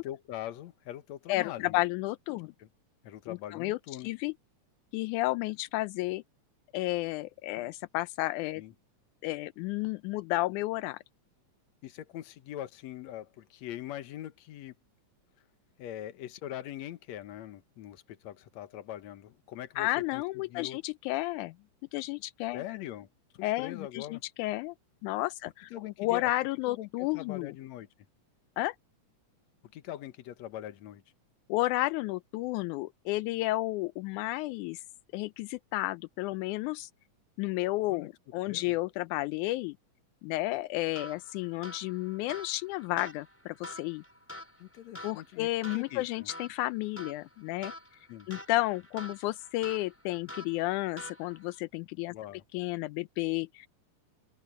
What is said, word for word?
teu caso, era o teu Era o trabalho. trabalho noturno. Era o trabalho Então eu noturno. tive que realmente fazer, eh, essa passa eh Sim. eh, mu mudar o meu horário. E você conseguiu, assim, hã, porque eu imagino que, eh, esse horário ninguém quer, né, no no hospital que você estava trabalhando. Como é que Ah você não, muita conseguiu gente quer, muita gente quer. Sério? É, Surpresa muita agora. gente quer. Nossa, Por que que alguém o queria por horário que que alguém queria trabalhar noturno de noite? Hã? Por que que alguém queria trabalhar de noite? O horário noturno, ele é o o mais requisitado, pelo menos no Olha, meu que onde surpresa. eu trabalhei, né, eh, assim, onde menos tinha vaga pra você ir. Interessante, me Porque explique muita isso. gente tem família, né. Sim. Então, como você tem criança, quando você tem criança Claro. pequena, bebê